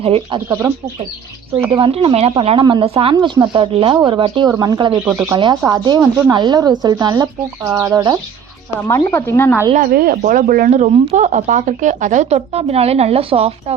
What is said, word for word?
அதுக்கப்புறம் பூக்கள். ஸோ இது வந்துட்டு நம்ம என்ன பண்ணலாம், நம்ம அந்த சாண்ட்விச் மெத்தடில் ஒரு வாட்டி ஒரு மண் கலவை போட்டிருக்கோம் இல்லையா, ஸோ அதே வந்துட்டு நல்ல ஒரு ரிசல்ட். நல்ல பூ அதோட மண் பார்த்திங்கன்னா நல்லாவே பொல பொலன்னு ரொம்ப பார்க்குறக்கு, அதாவது தொட்டோம் அப்படின்னாலே நல்லா சாஃப்டாக